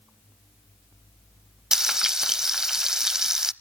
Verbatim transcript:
(no speech)